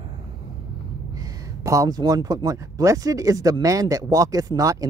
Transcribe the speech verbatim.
Psalms one point one. Blessed is the man that walketh not in